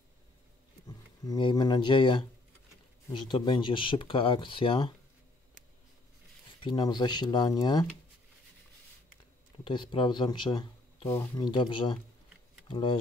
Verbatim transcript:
Miejmy nadzieję, że to będzie szybka akcja. Wpinam zasilanie. Tutaj sprawdzam, czy to mi dobrze leży.